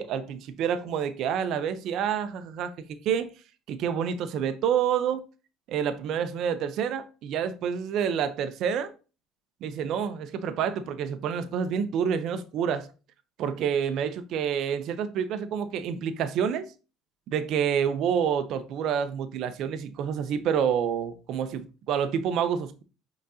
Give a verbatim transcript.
Al principio era como de que, ah, la ves y, ah, jajaja, jejeje, que qué bonito se ve todo. Eh, la primera, la segunda y la tercera. Y ya después de la tercera, me dice, no, es que prepárate porque se ponen las cosas bien turbias, bien oscuras. Porque me ha dicho que en ciertas películas hay como que implicaciones de que hubo torturas, mutilaciones y cosas así, pero como si a lo tipo magos oscuros.